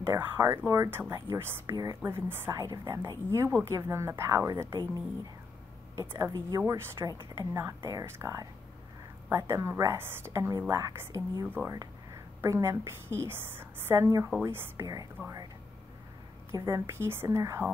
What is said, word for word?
their heart, Lord, to let your Spirit live inside of them, that you will give them the power that they need. It's of your strength and not theirs, God. Let them rest and relax in you, Lord. Bring them peace. Send your Holy Spirit, Lord. Give them peace in their home.